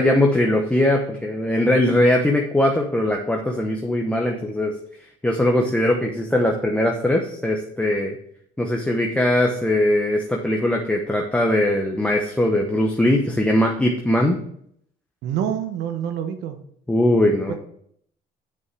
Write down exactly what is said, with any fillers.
llamo trilogía porque en realidad tiene cuatro, pero la cuarta se me hizo muy mal, entonces yo solo considero que existen las primeras tres. Este, no sé si ubicas eh, esta película que trata del maestro de Bruce Lee, que se llama Ip Man. No, no, no lo ubico. Uy, no.